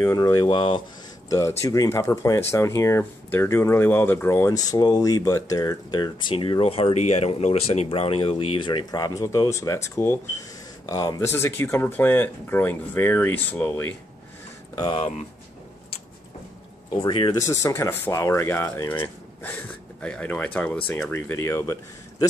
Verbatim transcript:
doing really well. The two green pepper plants down here, they're doing really well. They're growing slowly, but they're they seem to be real hardy. I don't notice any browning of the leaves or any problems with those, so that's cool. Um, this is a cucumber plant growing very slowly. Um, over here, this is some kind of flower I got. Anyway, I, I know I talk about this thing every video, but this